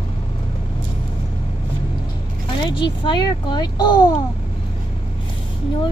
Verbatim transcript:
Energy fire card. Oh! No